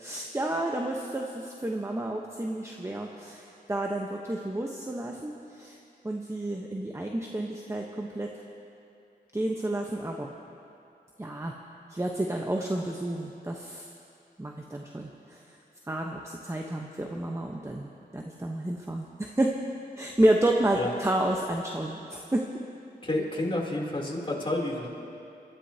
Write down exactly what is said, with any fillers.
Ja, da muss das ist für eine Mama auch ziemlich schwer, da dann wirklich loszulassen und sie in die Eigenständigkeit komplett gehen zu lassen. Aber ja, ich werde sie dann auch schon besuchen. Das mache ich dann schon. Fragen, ob sie Zeit haben für ihre Mama und dann werde ich da mal hinfahren. Mir dort mal Chaos anschauen. Klingt auf jeden Fall super toll, wie